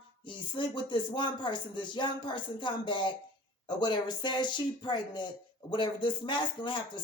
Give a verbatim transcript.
you sleep with this one person, this young person come back, or whatever, says she pregnant, or whatever, this masculine have to